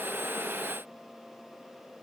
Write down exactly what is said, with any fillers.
(no speech)